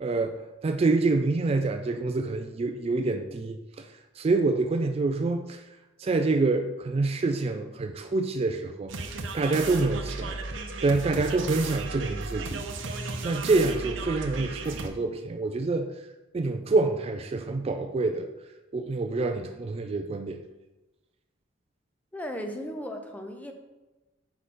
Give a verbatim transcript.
呃，但对于这个明星来讲，这工资可能有有一点低，所以我的观点就是说，在这个可能事情很初期的时候，大家都没有钱，但大家都很想证明自己，那这样就非常容易出好作品。我觉得那种状态是很宝贵的。我我不知道你同不同意这个观点。对，其实我同意。